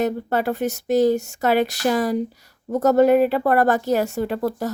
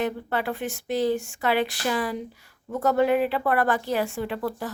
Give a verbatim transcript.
Part of speech, correction, vocabulary এটা পড়া বাকি আছে, ওটা পড়তে হবে।